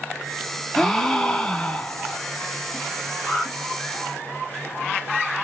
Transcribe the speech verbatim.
(no speech)